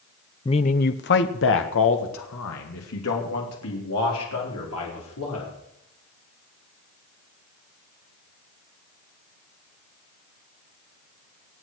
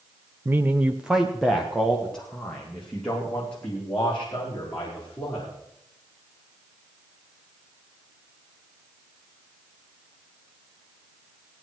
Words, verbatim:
meaning you fight back all the time if you don't want to be washed under by the flood.